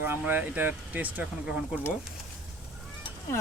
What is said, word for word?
আমরা এটা টেস্ট এখন গ্রহণ করব।